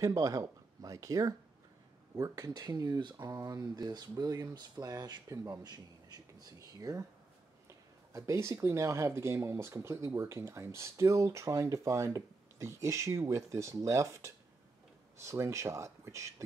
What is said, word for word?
Pinball Help, Mike here. Work continues on this Williams Flash pinball machine, as you can see here. I basically now have the game almost completely working. I'm still trying to find the issue with this left slingshot, which the